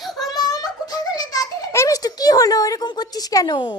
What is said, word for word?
এই মিষ্টি কি হলো, এরকম করছিস কেন?